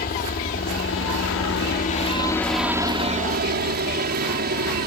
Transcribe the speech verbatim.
(no speech)